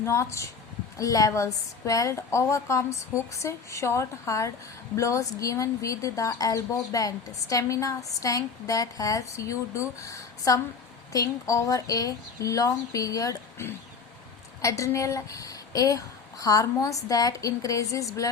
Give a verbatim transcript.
notch levels. Queld overcomes hooks, short, hard blows given with the elbow bent. Stamina, strength that helps you do something over a long period. Adrenal, a hormones that increases blood